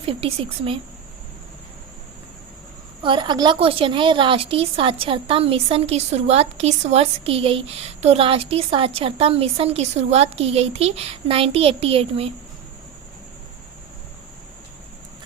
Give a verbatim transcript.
छप्पन में। और अगला क्वेश्चन है राष्ट्रीय साक्षरता मिशन की शुरुआत किस वर्ष की गई? तो राष्ट्रीय साक्षरता मिशन की शुरुआत की गई थी उन्नीस सौ अट्ठासी में।